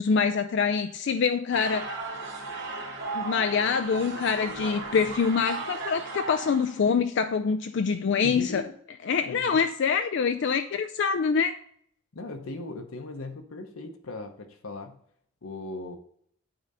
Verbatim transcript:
mais atraentes. Se vê um cara malhado ou um cara de perfil magro, vai falar que tá passando fome, que tá com algum tipo de doença. É, não, é sério? Então é engraçado, né? Não, eu tenho, eu tenho um exemplo perfeito para te falar. O,